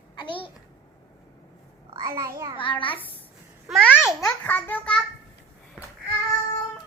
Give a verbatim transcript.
อันนี้อะไรอ่ะวารัสไม่นั่นขอดูกับเอา